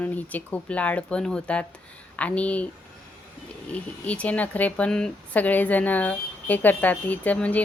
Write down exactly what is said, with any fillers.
हिचे खूप लाड पण होतात आणि हिचे नखरे पण सगळेजण हे करतात. हिचं म्हणजे